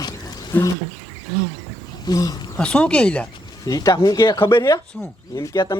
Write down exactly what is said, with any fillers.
શું કે ઈલા રીટા હું કે ખબર હે શું એમ કે તમે